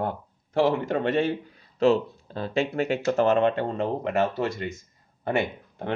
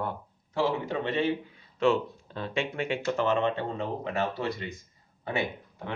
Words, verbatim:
વાહ, તો મિત્રો મજા આવી. તો કંઈક ને કંઈક તો તમારા માટે હું નવું બનાવતો જ રહીશ. અને તમે